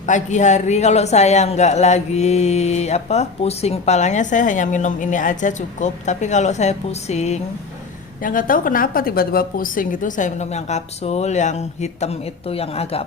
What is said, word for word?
Pagi hari kalau saya nggak lagi apa pusing kepalanya, saya hanya minum ini aja cukup. Tapi kalau saya pusing, yang nggak tahu kenapa tiba-tiba pusing gitu, saya minum yang kapsul yang hitam itu yang agak